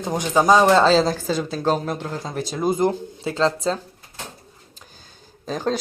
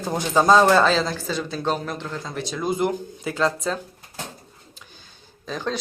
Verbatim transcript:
To może za małe, a ja tak chcę, żeby ten gołąb miał trochę tam, wiecie, luzu w tej klatce. Chociaż